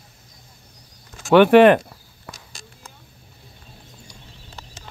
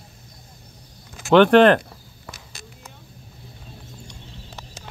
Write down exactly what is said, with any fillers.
What's that?